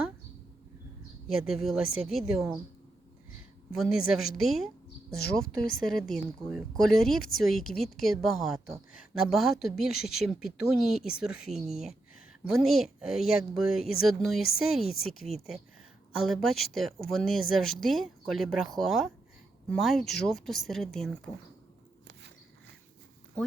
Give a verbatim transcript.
я дивилася відео, вони завжди з жовтою серединкою. Кольорів цієї квітки багато, набагато більше, ніж петунії і сурфінії. Вони якби із одної серії ці квіти, але бачите, вони завжди, колібрахоа, мають жовту серединку.